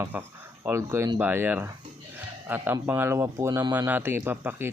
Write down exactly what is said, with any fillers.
Old coin buyer. At ang pangalawa po naman natin ipapakita